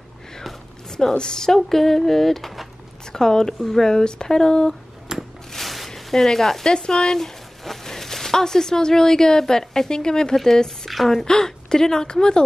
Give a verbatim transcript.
It smells so good. It's called Rose Petal. Then I got this one. Also smells really good, but I think I'm gonna put this on. Did it not come with a